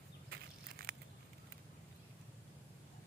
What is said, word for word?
(no speech)